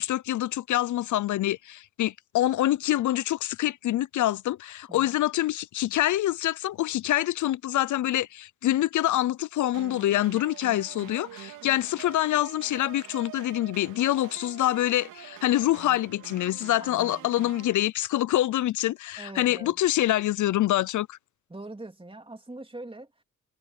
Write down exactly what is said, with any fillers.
üç dört yılda çok yazmasam da hani bir on on iki yıl boyunca çok sık hep günlük yazdım. O yüzden atıyorum bir hikaye yazacaksam o hikaye de çoğunlukla zaten böyle günlük ya da anlatı formunda oluyor. Yani durum hikayesi oluyor. Yani sıfırdan yazdığım şeyler büyük çoğunlukla dediğim gibi diyalogsuz, daha böyle hani ruh hali betimlemesi. Zaten al- alanım gereği psikolog olduğum için Evet, hani bu evet. tür şeyler yazıyorum daha çok. Doğru diyorsun ya. Aslında şöyle